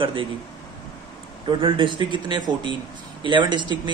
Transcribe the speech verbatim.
कर देगी। Total district कितने, फोर्टीन। इलेवन डिस्ट्रिक्ट में